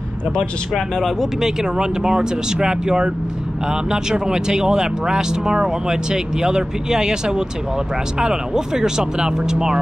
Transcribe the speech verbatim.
and a bunch of scrap metal. I will be making a run tomorrow to the scrap yard. Uh, I'm not sure if I'm going to take all that brass tomorrow, or I'm going to take the other... Yeah, I guess I will take all the brass. I don't know. We'll figure something out for tomorrow.